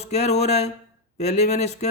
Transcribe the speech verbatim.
square हो रहा है, पहले मैंने स्क्वायर